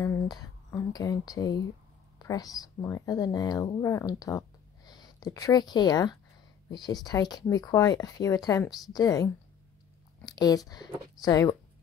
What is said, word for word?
And I'm going to press my other nail right on top. The trick here, which has taken me quite a few attempts to do, is so